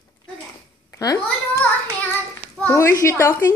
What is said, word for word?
Okay. Huh? Who is she talking